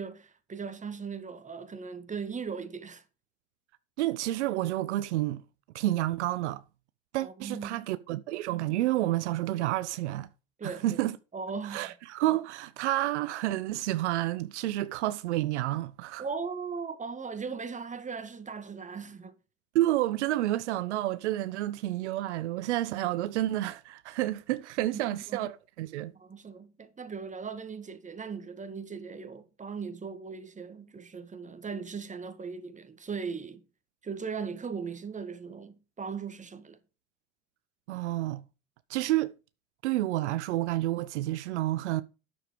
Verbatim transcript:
比较像是那种呃，可能更阴柔一点。就其实我觉得我哥挺挺阳刚的，但哦，是他给我的一种感觉，因为我们小时候都比较二次元，对对，哦然后他很喜欢就是 cos 伪娘，哦哦，结果没想到他居然是大直男。对，我真的没有想到，我这个人真的挺优爱的，我现在想想我都真的很很想笑，这种感觉。哦，是的。哎，那比如聊到跟你姐姐，那你觉得你姐姐有帮你做过一些，就是可能在你之前的回忆里面最就最让你刻骨铭心的就是那种帮助是什么呢？哦，其实对于我来说，我感觉我姐姐是能很